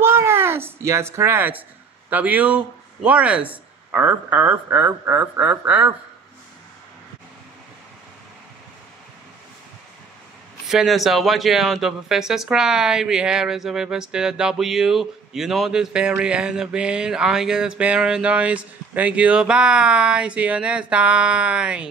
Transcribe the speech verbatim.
Wallace. Yes, correct. W. Wallace. Earth, earth, earth, earth, earth, earth. Finish of watching, don't forget to subscribe. We have reservations to the W. You know this very end of it. I get a very nice. Thank you. Bye. See you next time.